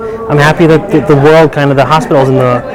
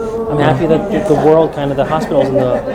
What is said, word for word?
I'm happy that the world, kind of the hospitals and the